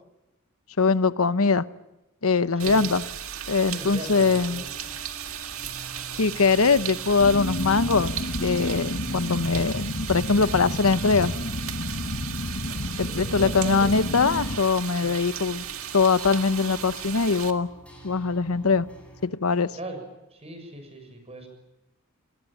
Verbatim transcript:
yo vendo comida, eh, las viandas. Eh, entonces, si querés, te puedo dar unos mangos de cuando me, por ejemplo, para hacer la entrega. Te presto la camioneta, yo me dedico totalmente en la cocina y vos vas a las entregas, si te parece. Claro, sí, sí, sí, sí, pues.